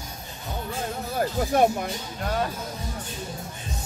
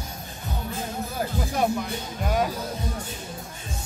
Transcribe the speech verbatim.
All right, all right. What's up, Mike? You know?